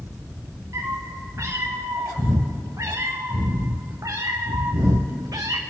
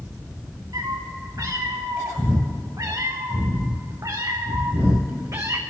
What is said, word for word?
(no speech)